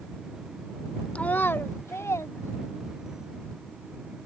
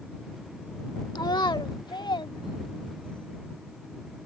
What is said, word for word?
A lot of fish.